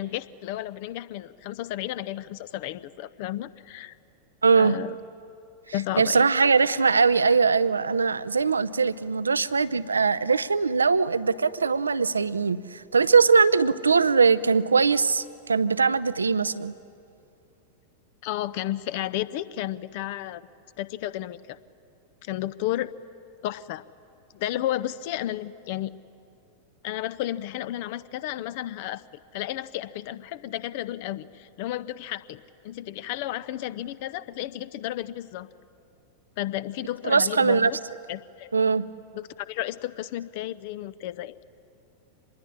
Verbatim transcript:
نجحت، اللي هو لو بننجح من خمسة وسبعين انا جايبه خمسة وسبعين بالظبط، فاهمه؟ امم ده صعبه هي بصراحة يعني. حاجة رخمة قوي. أيوة أيوة، أنا زي ما قلت لك الموضوع شوية بيبقى رخم لو الدكاترة هم اللي سيئين. طب أنتي مثلا عندك دكتور كان كويس، كان بتاع مادة إيه مثلا؟ اه كان في اعدادي، كان بتاع ستاتيكا وديناميكا، كان دكتور تحفه. ده اللي هو بصي انا اللي- يعني انا بدخل الامتحان اقول انا عملت كذا، انا مثلا هقفل، فلاقي نفسي قفلت. انا بحب الدكاتره دول قوي، اللي هم بيدوكي حقك، انت بتبقي حله وعارفه انت هتجيبي كذا، فتلاقي انت جبتي الدرجه دي بالظبط. فده وفي دكتور عبير واثقة من برضو، نفسك. كانت امم دكتور عبير رئيسة القسم بتاعي، دي ممتازه يعني.